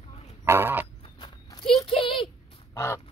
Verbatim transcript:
Kiki!